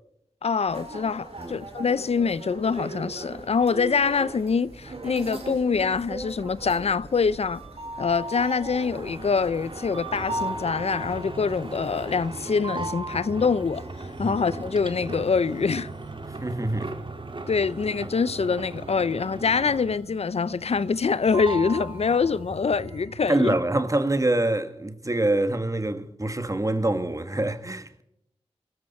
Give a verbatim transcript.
哦，我知道，好，就就类似于美洲的，好像是。然后我在加拿大曾经那个动物园啊还是什么展览会上，呃，加拿大之前有一个有一次有个大型展览，然后就各种的两栖冷型爬行动物，然后好像就有那个鳄鱼，对，那个真实的那个鳄鱼。然后加拿大这边基本上是看不见鳄鱼的，没有什么鳄鱼可言。太冷了，他们他们那个这个他们那个不是恒温动物，